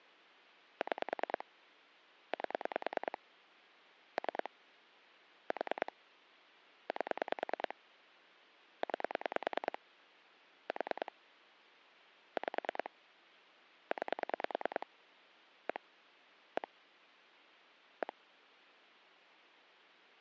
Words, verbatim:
(no speech)